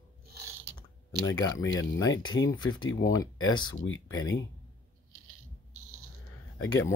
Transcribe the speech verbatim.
And they got me a nineteen fifty-one S Wheat Penny. I get more